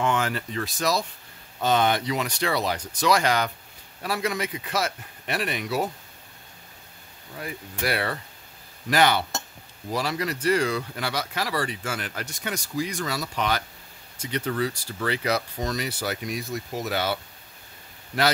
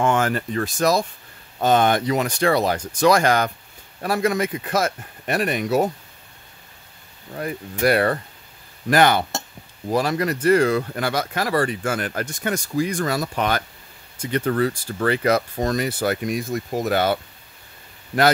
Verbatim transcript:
on yourself, uh, you want to sterilize it. So I have, and I'm going to make a cut and an angle right there. Now, what I'm going to do, and I've kind of already done it, I just kind of squeeze around the pot to get the roots to break up for me so I can easily pull it out.